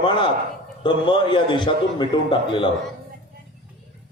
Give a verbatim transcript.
प्रमाणात धम्म या देशातून मिटवून टाकलेला होता।